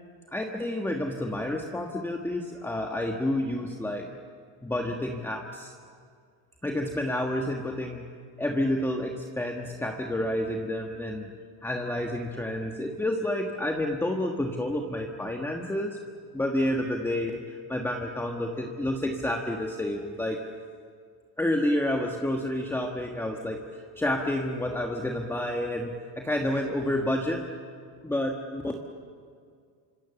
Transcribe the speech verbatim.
I think when it comes to my responsibilities, uh, I do use like budgeting apps. I can spend hours inputting every little expense, categorizing them, and analyzing trends. It feels like I'm in total control of my finances, but at the end of the day, my bank account look, looks exactly the same. Like earlier, I was grocery shopping, I was like tracking what I was gonna buy, and I kind of went over budget. But